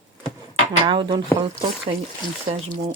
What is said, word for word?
نعاودو نخلطو كي نساجمو